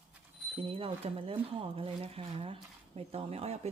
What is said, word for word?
ทีนี้เราจะมาเริ่มห่อกันเลยนะคะใบตองแม่อ้อยเอาไป